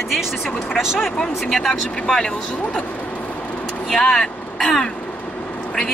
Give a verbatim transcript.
Надеюсь, что все будет хорошо. И помните, меня также прибаливал желудок. Я